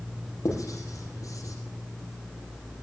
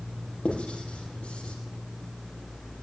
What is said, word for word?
(no speech)